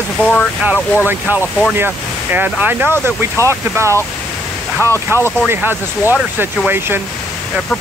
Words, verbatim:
Reservoir out of Orland, California. And I know that we talked about how California has this water situation.